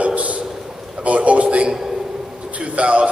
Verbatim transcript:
about hosting the two thousand